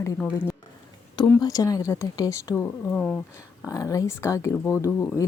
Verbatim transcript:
ಮಾಡಿ ನೋಡಿ, ತುಂಬ ಚೆನ್ನಾಗಿರುತ್ತೆ ಟೇಸ್ಟು. ರೈಸ್ಗಾಗಿರ್ಬೋದು